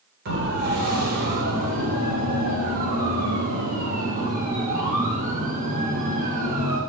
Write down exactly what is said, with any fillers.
(no speech)